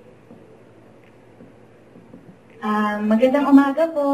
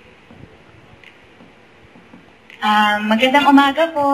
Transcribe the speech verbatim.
Uh, magandang umaga po.